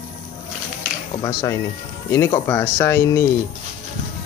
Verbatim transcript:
Kok basah ini? Ini kok basah ini?